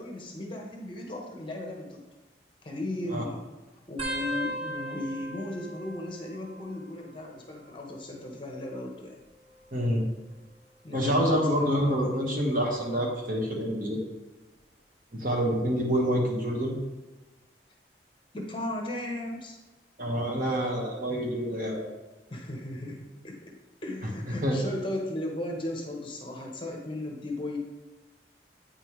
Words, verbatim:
بس مين بقى محتاج بيعيدوا اكتر من اللعيبه اللي ضده. كريم اه وموزيس مالوم والناس تقريبا كل دول بتاع بالنسبه لك من افضل سته دفاع اللي لعبها ضده يعني. مم. مش عاوز اقول برضه ان ما بقولش ان احسن لاعب في تاريخ الان بي اي بيطلع له بينج بول مايكل جوردن. ليبرون جيمس. اه لا مايكل جوردن. شوت اوت لليبرون جيمس برضه الصراحه اتسرقت منه بدي بوي